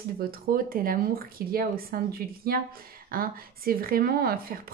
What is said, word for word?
de votre hôte et l'amour qu'il y a au sein du lien. Hein. C'est vraiment faire